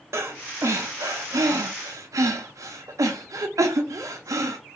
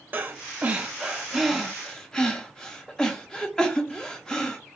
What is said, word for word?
(no speech)